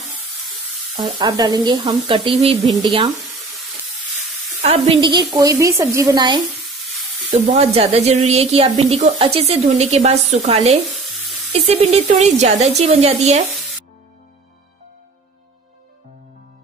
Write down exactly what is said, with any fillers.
और अब डालेंगे हम कटी हुई भिंडियां। आप भिंडी की कोई भी सब्जी बनाएं तो बहुत ज्यादा जरूरी है कि आप भिंडी को अच्छे से धोने के बाद सुखा ले, इससे भिंडी थोड़ी ज्यादा अच्छी बन जाती है।